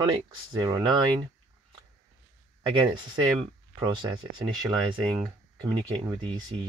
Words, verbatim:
electronics zero nine. Again, it's the same process. It's initializing, communicating with the E C